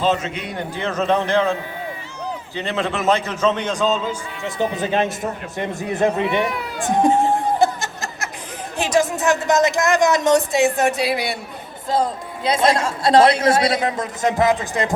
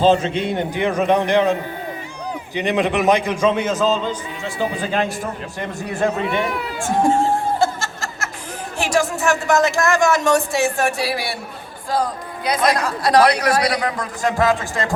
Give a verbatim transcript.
Padraig Keane and Deirdre down there, and the inimitable Michael Drummy as always, dressed up as a gangster, same as he is every day. He doesn't have the balaclava on most days though, Damien. So, yes, and, and Michael has been a member of the Saint Patrick's Day